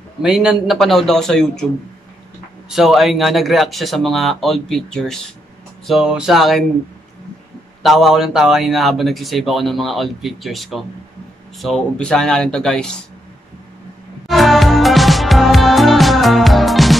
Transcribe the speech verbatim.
May nan napanood ako sa YouTube. So, ay nga, nag-react siya sa mga old pictures. So, sa akin, tawa ko ng tawa nila habang nagsisave ako ng mga old pictures ko. So, umpisahan natin to guys.